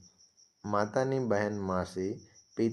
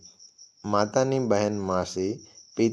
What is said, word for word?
માતાની બહેન માસી,